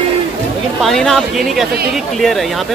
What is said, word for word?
लेकिन पानी ना आप ये नहीं कह सकते कि क्लियर है, यहाँ पे